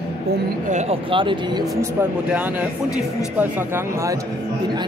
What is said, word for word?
um äh, auch gerade die Fußballmoderne und die Fußballvergangenheit in